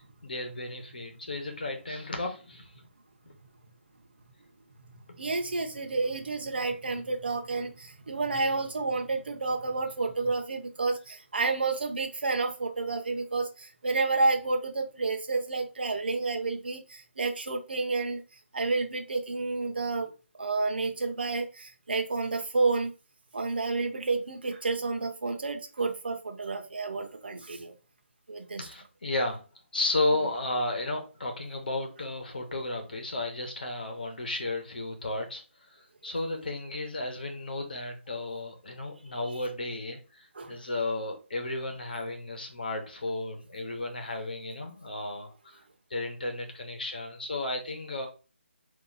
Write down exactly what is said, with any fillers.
their benefit. So is it right time to talk? Yes, yes, it, it is right time to talk. And even I also wanted to talk about photography because I am also big fan of photography, because whenever I go to the places like traveling, I will be like shooting, and I will be taking the uh, nature by like on the phone. On the, I will be taking pictures on the phone, so it's good for photography. I want to continue with this. Yeah. So, uh, you know, talking about uh, photography, so I just uh, want to share a few thoughts. So the thing is, as we know that uh, you know nowadays is uh, everyone having a smartphone, everyone having you know uh, their internet connection. So I think uh,